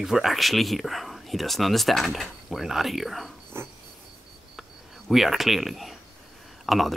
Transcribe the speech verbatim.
We're actually here. He doesn't understand. We're not here. We are clearly another